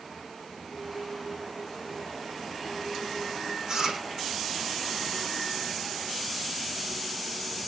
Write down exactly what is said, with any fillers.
(no speech)